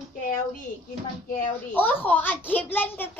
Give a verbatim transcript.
แก้วดิกินมันแก้วดิโอ้ยขออัดคลิปเล่นกัน